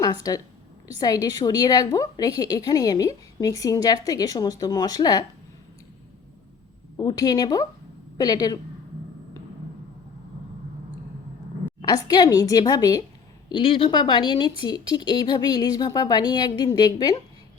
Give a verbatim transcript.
মাছটা সাইডে সরিয়ে রাখবো। রেখে এখানেই আমি মিক্সিং জার থেকে সমস্ত মশলা উঠিয়ে নেব প্লেটের। আজকে আমি যেভাবে ইলিশ ভাপা বানিয়ে নিচ্ছি ঠিক এইভাবে ইলিশ ভাপা বানিয়ে একদিন দেখবেন,